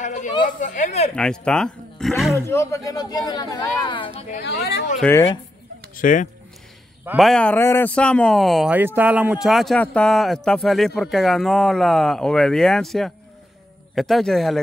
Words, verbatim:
Ahí está. Sí, sí. Vaya, regresamos. Ahí está la muchacha, está, está feliz porque ganó la obediencia. Esta vez